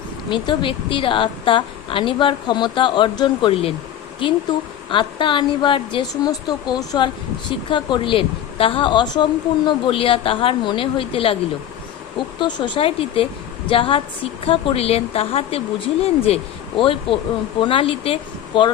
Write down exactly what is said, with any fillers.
মৃত ব্যক্তির আত্মা আনিবার ক্ষমতা অর্জন করিলেন, কিন্তু আত্মা আনিবার যে সমস্ত কৌশল শিক্ষা করিলেন তাহা অসম্পূর্ণ বলিয়া তাহার মনে হইতে লাগিল। উক্ত সোসাইটিতে যাহা শিক্ষা করিলেন তাহাতে বুঝিলেন যে ওই প্রণালীতে